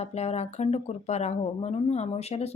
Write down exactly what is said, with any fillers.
आपल्यावर अखंड कृपा राहो म्हणून अमावस्येला